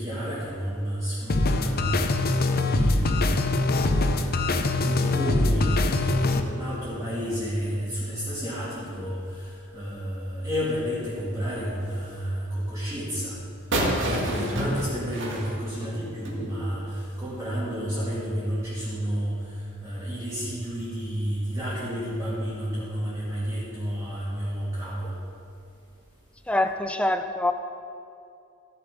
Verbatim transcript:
Jahre geworden ist. Un altro paese del sud-est asiatico eh, e ovviamente comprare con, con coscienza, anche spendendo qualcosina di più, ma comprando sapendo che non ci sono eh, i residui di, di lacrime di bambino attorno alla mia maglietto al mio capo. Certo, certo.